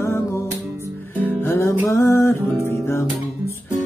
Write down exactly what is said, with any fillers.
Al amar olvidamos